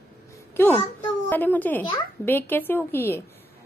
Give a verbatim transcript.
क्यों? अरे मुझे बेक कैसे होगी ये?